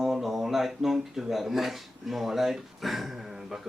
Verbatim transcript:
No, no light, no, thank you very much. No light. Bakın